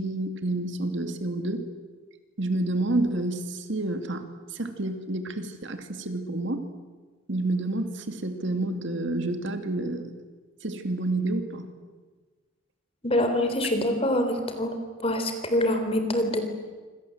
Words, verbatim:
l'émission de C O deux. Je me demande euh, si, euh, enfin, certes, les, les prix, c'est accessible pour moi, mais je me demande si cette mode euh, jetable, euh, c'est une bonne idée ou pas. Ben, la vérité, je suis d'accord avec toi parce que leur méthode